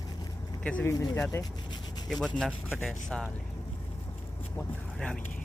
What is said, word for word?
कैसे भी मिल जाते। ये बहुत नखट है, साल है, बहुत हरामी है।